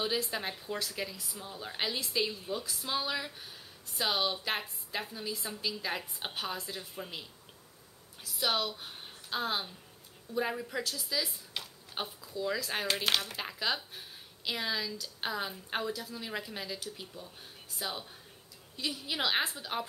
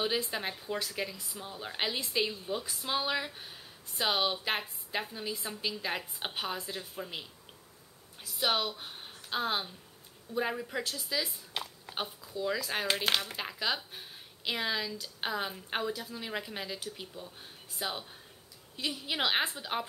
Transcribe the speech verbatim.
notice that my pores are getting smaller. At least they look smaller. So that's definitely something that's a positive for me. So um, would I repurchase this? Of course, I already have a backup. And um, I would definitely recommend it to people. So, you, you know, as with all